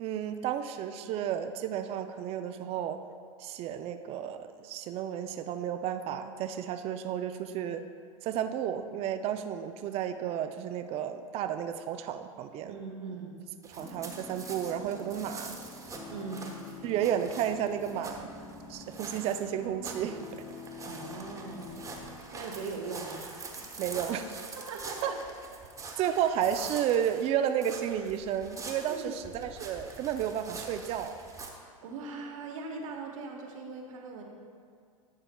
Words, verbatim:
嗯，当时是基本上可能有的时候写那个写论文写到没有办法再写下去的时候，就出去散散步。因为当时我们住在一个就是那个大的那个草场旁边，嗯嗯，草场散散步，然后有很多马，嗯，就远远的看一下那个马，呼吸一下新鲜空气。那觉得有用吗？没用。最后还是约了那个心理医生，因为当时实在是根本没有办法睡觉。哇，压力大到这样，就是因为怕论文。